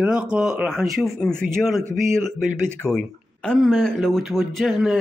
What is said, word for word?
راح نشوف انفجار كبير بالبيتكوين. أما لو توجهنا